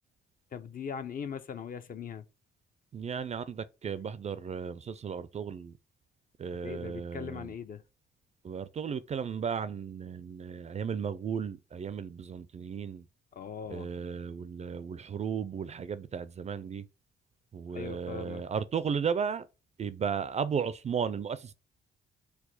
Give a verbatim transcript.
طب دي عن ايه مثلا او ايه اساميها؟ يعني عندك بحضر مسلسل أرطغرل. ده ده بيتكلم عن آه، ايه ده؟ أرطغرل بيتكلم بقى عن عن أيام المغول، أيام البيزنطيين. اه. آه، وال- والحروب والحاجات بتاعت زمان دي. ايوه فاهمك. وأرطغرل ده بقى يبقى أبو عثمان المؤسس